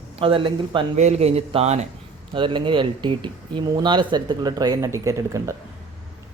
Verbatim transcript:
അതല്ലെങ്കിൽ പൻവേൽ കഴിഞ്ഞ് താനെ, അതല്ലെങ്കിൽ എൽ ടി ടി, ഈ മൂന്നാല് സ്ഥലത്തേക്കുള്ള ട്രെയിനിന് ടിക്കറ്റ് എടുക്കേണ്ടത്.